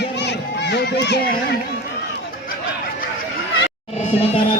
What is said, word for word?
Sementara